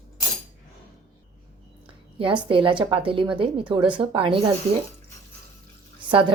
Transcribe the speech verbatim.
याच तेलाच्या पातेलीमध्ये मी थोडंसं पाणी घालते आहे. साधारण